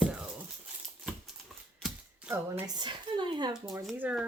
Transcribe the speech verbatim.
So, oh, and I, and I have more. These are